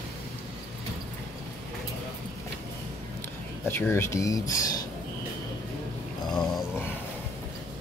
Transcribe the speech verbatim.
That's yours, deeds. Um,